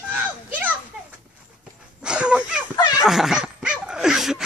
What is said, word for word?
Oh, get off!